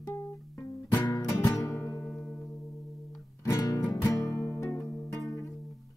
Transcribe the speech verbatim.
(no speech)